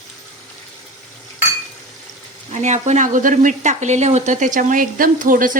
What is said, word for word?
आणि आपण अगोदर मीठ टाकलेलं होतं त्याच्यामुळे एकदम थोडंसं